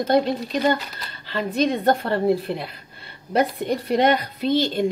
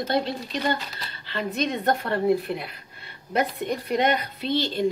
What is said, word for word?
طيب انت كده هنزيل الزفره من الفراخ، بس الفراخ في